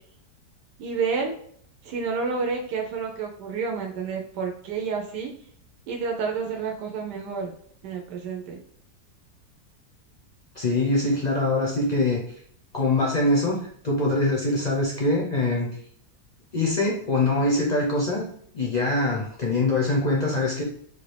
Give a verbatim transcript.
y ver si no lo logré, qué fue lo que ocurrió, ¿me entendés? ¿Por qué y así? Y tratar de hacer las cosas mejor en el presente. Sí, sí, claro, ahora sí que con base en eso, tú podrías decir, ¿sabes qué? Eh, hice o no hice tal cosa y ya teniendo eso en cuenta, ¿sabes qué?